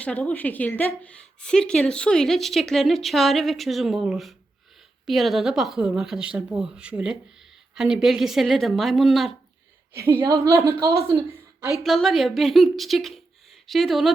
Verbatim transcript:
Bu şekilde sirkeli su ile çiçeklerine çare ve çözüm olur. Bir arada da bakıyorum arkadaşlar, bu şöyle. Hani belgesellerde maymunlar yavrularının kafasını ayıtlarlar ya, benim çiçek şeyde ona